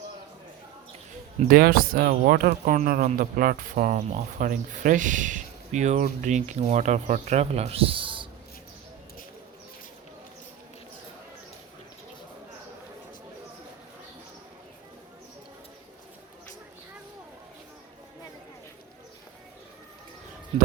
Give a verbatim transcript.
There's a water corner on the platform offering fresh, pure drinking water for travelers.